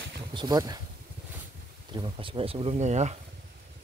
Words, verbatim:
Oke sobat, terima kasih banyak sebelumnya ya.